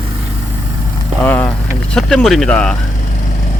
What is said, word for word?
아, 이제 첫 댄물입니다.